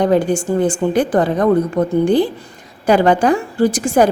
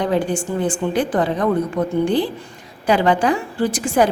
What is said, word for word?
విడదీసుకుని వేసుకుంటే త్వరగా ఉడికిపోతుంది. తర్వాత రుచికి సరి